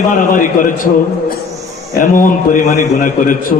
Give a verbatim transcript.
বাড়াবাড়ি করেছো, এমন পরিমাণে গুনাহ করেছো